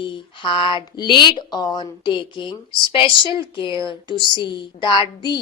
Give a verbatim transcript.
he had laid on taking special care to see that the